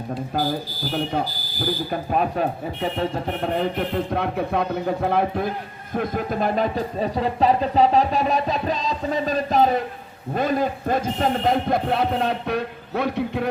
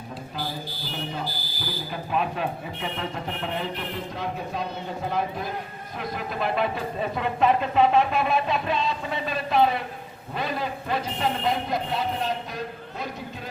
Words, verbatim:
pendidikan fase M K P जतन बनाए के पिस्तार के साथ लिंग चलाए थे सुसुत मामा तो सुरतार के साथ आता बड़ा प्रयास में निर्धारित वो पोजीशन बाइक प्रयास नाते गोल की